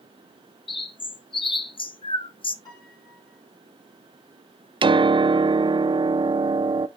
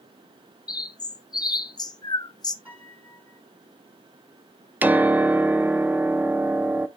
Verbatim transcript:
(no speech)